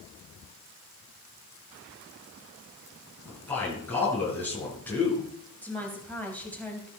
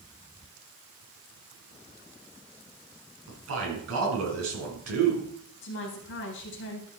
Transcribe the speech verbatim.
A fine gobbler, this one, too. To my surprise, she turned